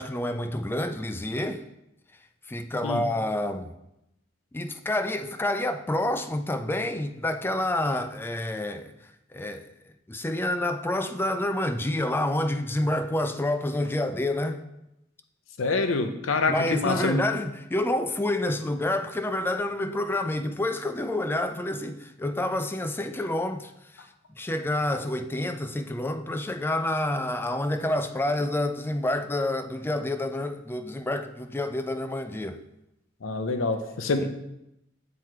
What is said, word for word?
que não é muito grande, Lisieux, fica Hum. lá. E ficaria, ficaria próximo também daquela. é, é, seria na, próximo da Normandia, lá onde desembarcou as tropas no dia D, né? Sério? Caraca, que Mas, na massa. Eu não- verdade, eu não fui nesse lugar porque, na verdade, eu não me programei. Depois que eu dei uma olhada, eu falei assim: eu estava assim a cem quilômetros, chegar a oitenta, cem quilômetros, para chegar na, aonde aquelas praias da desembarque da- do dia D da, Nor- do desembarque do dia D da Normandia. Ah, legal. Você,